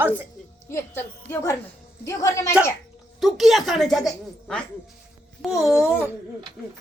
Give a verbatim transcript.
और ये चल दियो घर में दियो घर में मैं क्या तू किया खाने जाके हां ओ